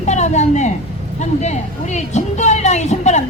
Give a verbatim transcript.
신바람 났네 하는데 우리 진도이랑이 신바람